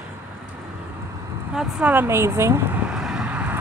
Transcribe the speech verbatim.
That's not amazing.